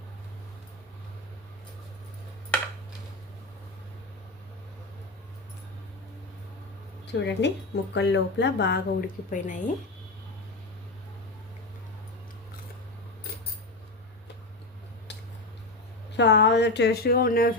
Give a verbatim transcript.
చూడండి ముక్కల లోపల బాగా ఉడికిపోయినాయి. చాలా టేస్టీగా ఉన్నాయి.